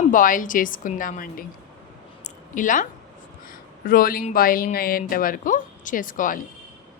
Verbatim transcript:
Boil చేసుకుందామండి. ఇలా rolling boiling అయ్యేంత వరకు చేసుకోవాలి.